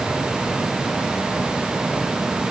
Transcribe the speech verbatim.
(no speech)